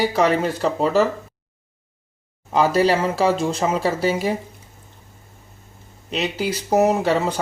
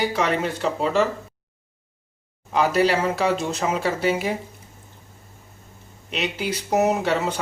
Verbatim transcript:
काली मिर्च का पाउडर, आधे लेमन का जूस शामिल कर देंगे, एक टीस्पून गरम मसाला